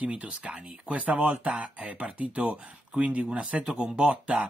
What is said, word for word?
ottimi toscani. Questa volta è partito quindi un assetto con Botta